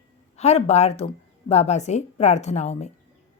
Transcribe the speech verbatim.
हर बार तुम बाबा से प्रार्थनाओं में